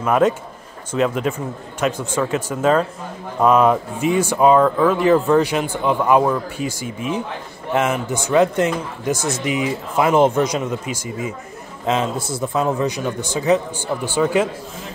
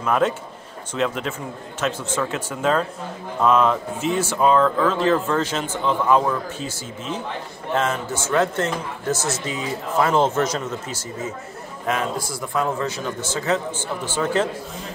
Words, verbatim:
So we have the different types of circuits in there. Uh, these are earlier versions of our P C B, and this red thing, this is the final version of the P C B, and this is the final version of the circuit of the circuit.